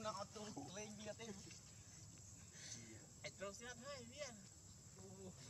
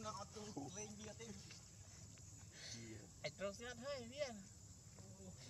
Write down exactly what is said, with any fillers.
ngọt tu lên bia tim. Ai trâu sẽ thấy biết.